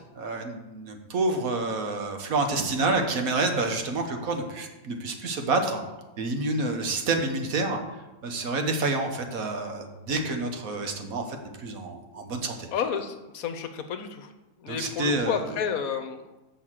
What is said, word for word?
heu, une pauvre, heu, flore intestinale qui amènerait, bah, justement que le corps ne puf ne puisse plus se battre et l'immune le système immunitaire, heu, serait défaillant en fait, heu, dès que notre estomac en fait n'est plus en en bonne santé. Ah ouais, ç ça me choquerait pas du tout. Donc Mais pour le c'était, coup heu après, hem